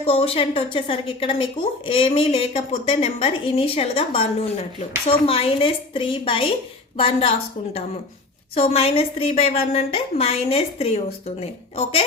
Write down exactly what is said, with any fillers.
Quotient వచ్చేసరికి ఇక్కడ మీకు ఏమీ లేకపోతే నెంబర్ ఇనీషియల్గా వన్ ఉన్నట్లు. So minus three by one రాసుకుంటాము. So minus three by one అంటే మైనస్ త్రీ వస్తుంది. ఓకే.